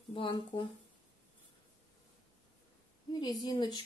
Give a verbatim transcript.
банку и резиночку